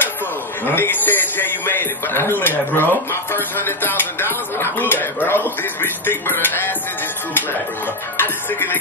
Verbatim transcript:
Huh? Nigga said, Jay, you made it, but I, I blew that, bro. My first hundred thousand dollars, I blew that, bro. This bitch thick, but her ass is just too flat, bro. I just took a nigga.